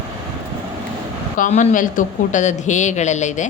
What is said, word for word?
Commonwealth ಒಕ್ಕೂಟದ ಧ್ಯೇಯಗಳೆಲ್ಲ ಇದೆ.